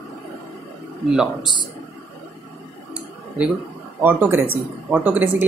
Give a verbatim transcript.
Lord's. Very good. Autocracy, autocracy के लिए